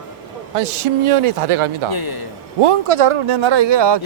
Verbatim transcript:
한 십 년이 다 돼 갑니다. 예, 예, 예. 원가 자료를 내놔라 이거야.